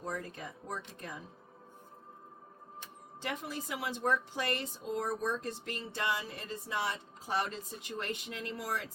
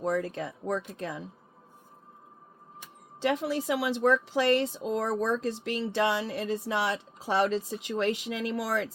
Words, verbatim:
word again, work again. Definitely someone's workplace or work is being done. It is not a clouded situation anymore. It's